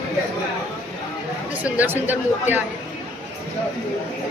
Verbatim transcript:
सुंदर सुंदर मूर्त्या आहेत.